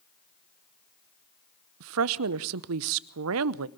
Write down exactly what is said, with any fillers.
Freshmen are simply scrambling